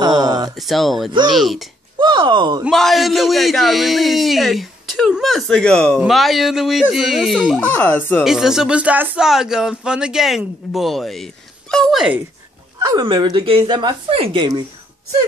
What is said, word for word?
Oh, so neat. Whoa! Mario and Luigi! Got released two months ago. Mario and Luigi! This is so awesome. It's the Superstar Saga from the Game Boy. Oh, wait. I remember the games that my friend gave me.